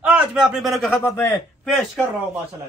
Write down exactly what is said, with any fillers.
आज मैं अपनी मेरे खिदमत में पेश कर रहा हूँ माशाल्लाह।